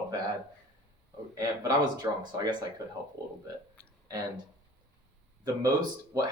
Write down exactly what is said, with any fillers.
bad. And, but I was drunk, so I guess I could help a little bit. And the most, what